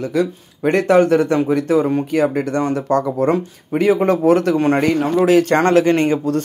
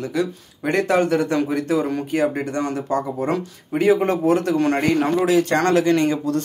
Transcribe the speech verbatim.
விடைத்தாள் திருத்தம் குறித்து ஒரு முக்கிய அப்டேட் தான் வந்து பார்க்க போறோம். வீடியோக்குள்ள போறதுக்கு முன்னாடி நம்மளுடைய சேனலுக்கு நீங்க புதுசா